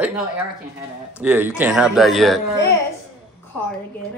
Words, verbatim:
No, Eric can't have that. Yeah, you can't have that yet. This cardigan.